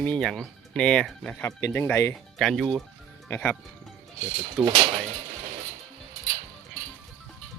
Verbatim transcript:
มีหยังแน่นะครับเป็นจังใดการอยู่นะครับเปิดประตูเข้าไป